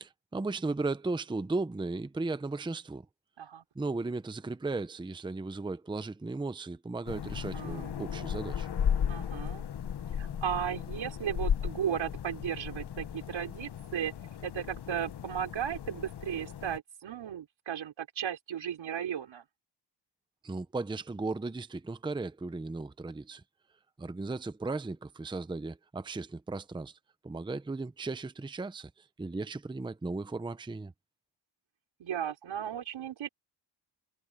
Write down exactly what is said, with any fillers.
Обычно выбирают то, что удобно и приятно большинству. Ага. Новые элементы закрепляются, если они вызывают положительные эмоции и помогают решать о- общие задачи. Мгм. А если вот город поддерживает такие традиции, это как-то помогает им быстрее стать, ну, скажем так, частью жизни района? Ну, поддержка города действительно ускоряет появление новых традиций. Организация праздников и создание общественных пространств помогает людям чаще встречаться и легче принимать новые формы общения. Ясно, очень интересно.